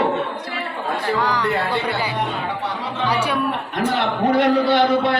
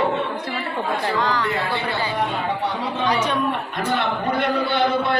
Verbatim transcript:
అచ్చం మూడు వేల రూపాయలు